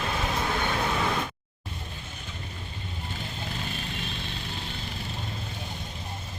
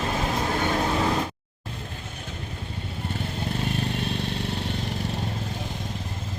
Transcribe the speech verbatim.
(no speech)